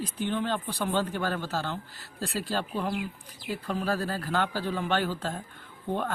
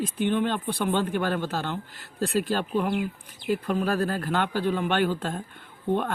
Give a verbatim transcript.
इस तीनों में आपको संबंध के बारे में बता रहा हूँ। जैसे कि आपको हम एक फार्मूला देना है, घनाभ का जो लंबाई होता है वो